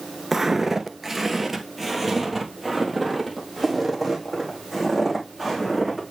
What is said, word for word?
(no speech)